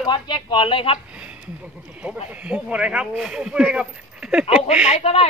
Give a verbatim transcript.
บอลแจ็คก่อนเลยครับผมพูดอะไรครับพูดอะไรครับเอาคนไหนก็ได้